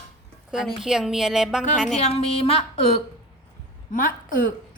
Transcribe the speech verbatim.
เครื่องเคียงมีอะไรบ้างคะเนี่ยเครื่องเคียงมีมะอึกมะอึก